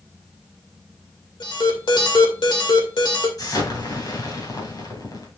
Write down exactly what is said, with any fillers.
(no speech)